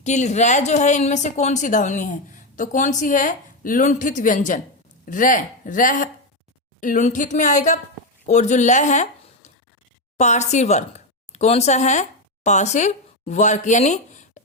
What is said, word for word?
कि रै जो है इनमें से कौन सी ध्वनि है, तो कौन सी है, लुंठित व्यंजन। रै रै लुंठित में आएगा और जो ल है पार्श्व वर्ग, कौन सा है, पार्श्व वर्ग, यानी